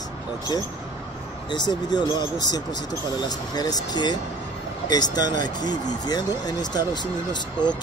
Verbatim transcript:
Ok. Ese video lo hago cien por ciento para las mujeres que están aquí viviendo en Estados Unidos o